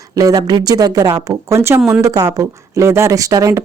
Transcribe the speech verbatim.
లేదా బ్రిడ్జి దగ్గర ఆపు, కొంచెం ముందు కాపు, లేదా రెస్టారెంట్